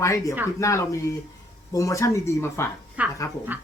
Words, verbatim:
ไว้เดี๋ยวคลิปหน้าเรามีโปรโมชั่นดีๆมาฝากนะครับผม